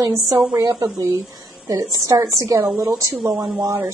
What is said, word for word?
so rapidly that it starts to get a little too low on water.